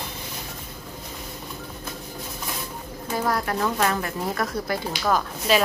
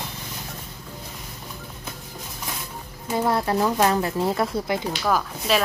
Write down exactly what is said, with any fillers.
ไม่ว่ากันน้องฟางแบบนี้ก็คือไปถึงก็ได้